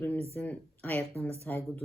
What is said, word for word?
birbirimizin hayatlarına saygı